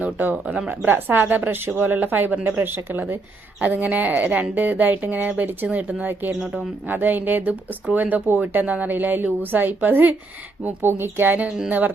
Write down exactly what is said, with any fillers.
കേട്ടോ. നമ്മൾ സാധാ ബ്രഷ് പോലുള്ള ഫൈബറിൻ്റെ ബ്രഷൊക്കെ ഉള്ളത് അതിങ്ങനെ രണ്ട് ഇതായിട്ട് ഇങ്ങനെ വലിച്ച് നീട്ടുന്നതൊക്കെ ആയിരുന്നു കേട്ടോ. അത് അതിൻ്റെ ഇത് സ്ക്രൂ എന്തോ പോയിട്ട് എന്താണെന്നറിയില്ല, ലൂസായി. ഇപ്പം അത് പൊങ്ങിക്കാൻ